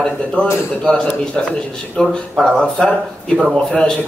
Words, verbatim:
entre todos, entre todas las administraciones y el sector, para avanzar y promocionar el sector.